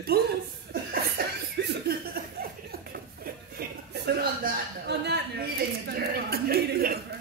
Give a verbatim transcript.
So on that note, on that note, meeting, it's been fun. Meeting over.